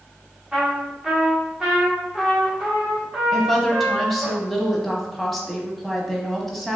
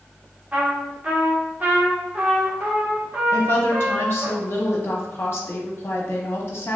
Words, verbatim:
If other times so little it doth cost thee, replied they both, to satisfy